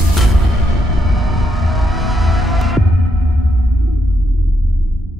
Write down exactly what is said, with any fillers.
(no speech)